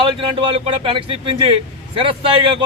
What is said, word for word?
కావాల్సిన వాళ్ళు కూడా పెన్షన్ ఇప్పించి స్థిరస్థాయిగా